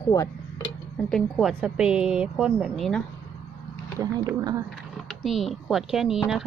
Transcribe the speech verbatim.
ขวดมันเป็นขวดสเปรย์พ่นแบบนี้เนาะจะให้ดูนะคะนี่ขวดแค่นี้นะคะ